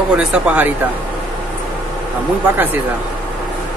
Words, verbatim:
Con esta pajarita. Está muy bacasita.